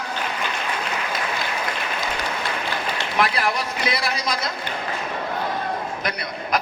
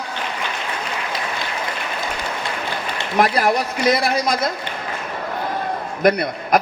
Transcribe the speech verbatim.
माझी आवाज क्लिअर आहे माझा? धन्यवाद.